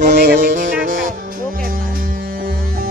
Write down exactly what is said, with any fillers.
Omega Menina, cara.